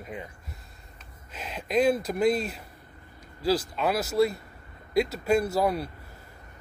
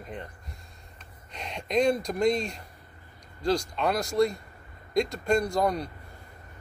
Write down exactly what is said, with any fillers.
here. And to me, just honestly, it depends on